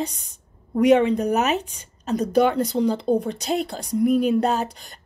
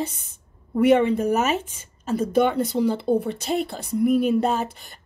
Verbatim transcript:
Yes, we are in the light and the darkness will not overtake us, meaning that